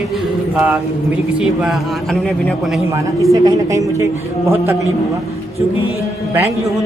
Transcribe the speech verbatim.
आ, मेरी किसी अनुनय विनय को नहीं माना। इससे कहीं ना कहीं मुझे बहुत तकलीफ हुआ, क्योंकि बैंक जो